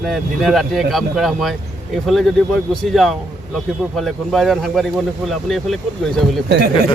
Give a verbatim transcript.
দিনে ৰাতিয়ে কাম কৰা সময় এইফালে যদি মই গুচি যাওঁ লক্ষীপুৰ ফালে কোনোবা এজন সাংবাদিক বন্ধু ক'লে আপুনি এইফালে ক'ত গৈছে বুলি